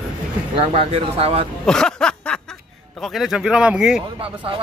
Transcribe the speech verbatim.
Tukang parkir pesawat. Teko kene jam piro mambengi? Oh, Pak pesawat.